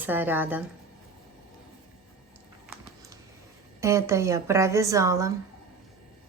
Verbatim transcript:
ряда. Это я провязала.